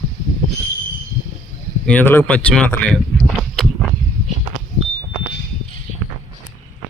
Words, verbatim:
ఈతలకు పచ్చి మేత లేదు.